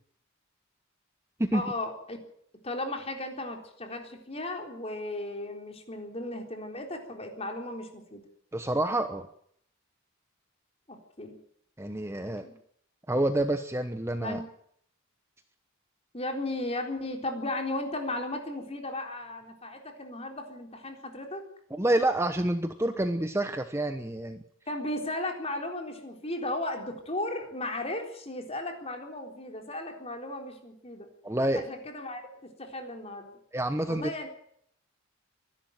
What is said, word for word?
اه اه، طالما حاجة انت ما بتشتغلش فيها ومش من ضمن اهتماماتك فبقت معلومة مش مفيدة. بصراحة اه. اوكي. يعني آه، هو ده بس يعني اللي انا. طيب يا ابني يا ابني، طب يعني وانت المعلومات المفيدة بقى نفعتك النهاردة في الامتحان حضرتك؟ والله لا، عشان الدكتور كان بيسخف يعني يعني. كان بيسألك معلومة مش مفيدة، هو الدكتور معرفش يسألك معلومة مفيدة، سألك معلومة مش مفيدة، انت والله عشان كده معرفتش تحل النهاردة. هي عامة والله دي يعني.